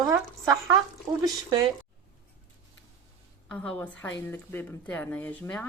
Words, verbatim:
صحة وبالشفاء. اهو صحاين الكباب متاعنا يا جماعة.